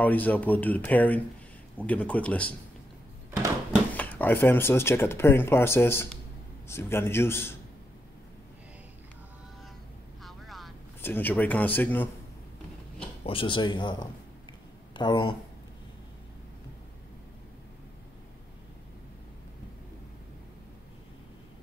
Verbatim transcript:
All these up, we'll do the pairing. We'll give them a quick listen. All right, family, so let's check out the pairing process. See if we got any juice. Power on. Signature Raycon signal. Or should I say uh, power on.